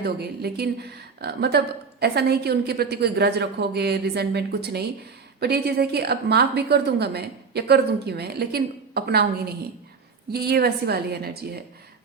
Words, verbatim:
दोगे, लेकिन आ, मतलब ऐसा नहीं कि उनके प्रति कोई ग्रज रखोगे, रिजेंटमेंट, कुछ नहीं, बट ये चीज़ है कि अब माफ़ भी कर दूंगा मैं या कर दूंगी मैं, लेकिन अपनाऊंगी नहीं। ये ये वैसी वाली एनर्जी है।